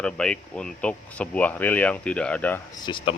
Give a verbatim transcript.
terbaik untuk sebuah reel yang tidak ada sistem